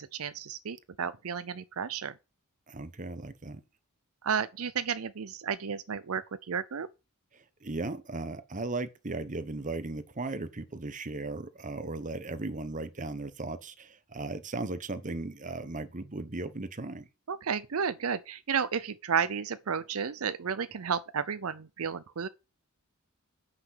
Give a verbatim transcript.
a chance to speak without feeling any pressure. Okay, I like that. Uh, do you think any of these ideas might work with your group? Yeah, uh, I like the idea of inviting the quieter people to share uh, or let everyone write down their thoughts. Uh, it sounds like something uh, my group would be open to trying. Okay, good, good. You know, if you try these approaches, it really can help everyone feel included.